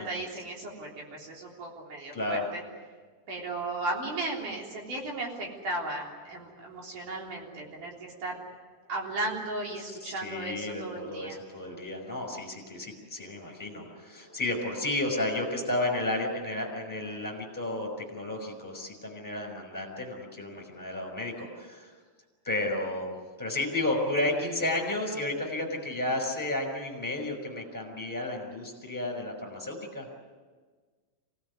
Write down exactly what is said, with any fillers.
detalles en eso porque pues es un poco medio claro. fuerte, pero a mí me, me sentía que me afectaba em, emocionalmente tener que estar hablando y escuchando Sí, eso de todo el todo día. eso todo el día. No, sí, sí, sí, sí, sí, me imagino. Sí, de por sí, o sea, yo que estaba en el área en el a en el ámbito tecnológico, sí también era demandante, no me quiero imaginar el lado médico. Pero pero sí, digo, duré ahí quince años y ahorita fíjate que ya hace año y medio que me cambié a la industria de la farmacéutica.